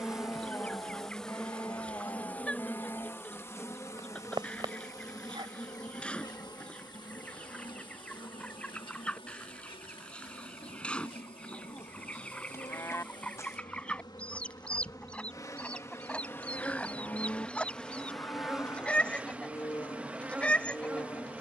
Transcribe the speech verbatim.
(no speech)